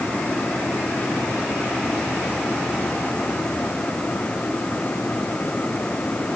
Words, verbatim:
(no speech)